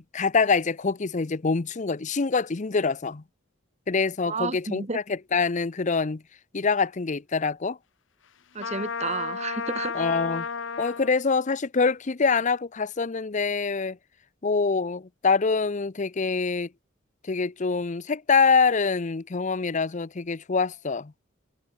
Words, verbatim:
가다가 이제 거기서 이제 멈춘 거지. 쉰 거지, 힘들어서. 그래서 아 거기에 근데 정착했다는 그런 일화 같은 게 있더라고. 아 재밌다. 어. 어 그래서 사실 별 기대 안 하고 갔었는데 뭐 나름 되게 되게 좀 색다른 경험이라서 되게 좋았어.